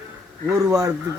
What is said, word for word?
ஒரு வாரத்துக்கு